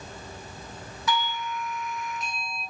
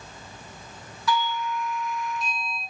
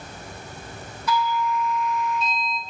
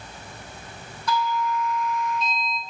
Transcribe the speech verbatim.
(no speech)